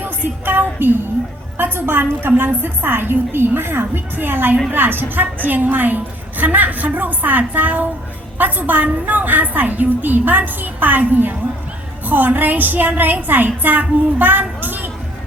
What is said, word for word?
อายุสิบเก้าปีปัจจุบันกำลังศึกษาอยู่ที่มหาวิทยาลัยราชภัฏเชียงใหม่คณะครุศาสตร์เจ้าปัจจุบันน้องอาศัยอยู่ที่บ้านที่ป่าเหียงขอแรงเชียร์แรงใจจากหมู่บ้านที่